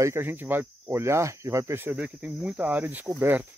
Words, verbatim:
Aí que a gente vai olhar e vai perceber que tem muita área descoberta.